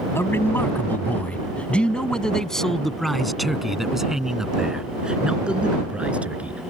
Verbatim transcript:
A remarkable boy. Do you know whether they've sold the prize turkey that was hanging up there? Not the little prize turkey,